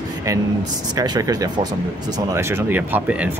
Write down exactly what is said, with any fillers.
And Sky Strikers, they're forced on the, on the electrician, you can pop it and